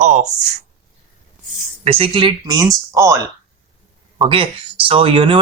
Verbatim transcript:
of. Basically it means all. Okay, so university